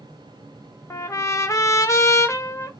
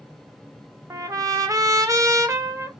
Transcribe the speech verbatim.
(no speech)